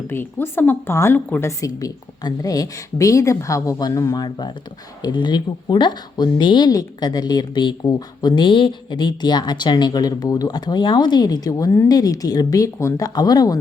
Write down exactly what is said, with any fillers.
ಬೇಕು, ಸಮ ಪಾಲು ಕೂಡ ಸಿಗಬೇಕು. ಅಂದರೆ ಭೇದ ಭಾವವನ್ನು ಮಾಡಬಾರ್ದು, ಎಲ್ಲರಿಗೂ ಕೂಡ ಒಂದೇ ಲೆಕ್ಕದಲ್ಲಿ ಇರಬೇಕು, ಒಂದೇ ರೀತಿಯ ಆಚರಣೆಗಳಿರ್ಬೋದು ಅಥವಾ ಯಾವುದೇ ರೀತಿ ಒಂದೇ ರೀತಿ ಇರಬೇಕು ಅಂತ ಅವರ ಒಂದು